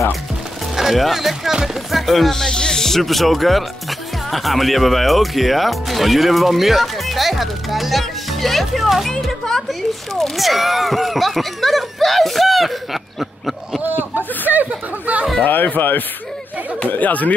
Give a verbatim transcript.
Ja. En natuurlijk gaan we gevechten aan met jullie. Super soaker. Maar die hebben wij ook, ja. Want jullie hebben wel meer. Wij hebben wel lekker shit. Ik wil een hele waterpistool. Nee, wacht, ik ben er bezig. Oh, maar ze geven toch een water. High five. Ja, ze niet.